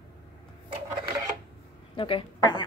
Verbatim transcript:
Okay.